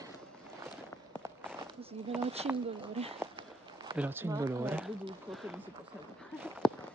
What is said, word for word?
Così, veloci indolore. Veloci indolore. Ma deduco che non si possa andare.